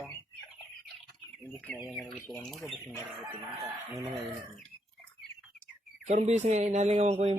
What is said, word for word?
Imbis na yan naragitilan mo, kapag sinaragitilan ka. May mga init mo. Karong bis nga inalingawan ko yung